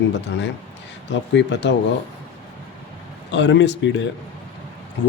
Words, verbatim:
बताना है। तो आपको ये पता होगा आर एम एस स्पीड है